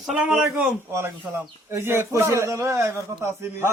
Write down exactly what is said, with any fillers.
আসসালামু আলাইকুম। ওয়া আলাইকুম সালাম। এই যে এবার কথা আছে